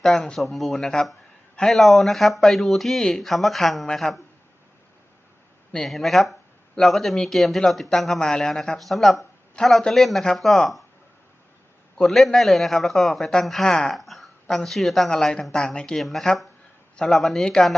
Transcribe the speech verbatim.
ตั้งสมบูรณ์นะครับให้เรานะครับไปดูที่คำว่าคลังนะครับนี่เห็นไหมครับเราก็จะมีเกมที่เราติดตั้งเข้ามาแล้วนะครับสำหรับถ้าเราจะเล่นนะครับก็กดเล่นได้เลยนะครับแล้วก็ไปตั้งค่าตั้งชื่อตั้งอะไรต่างๆในเกมนะครับสำหรับวันนี้การ